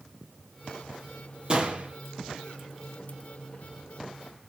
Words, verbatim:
(no speech)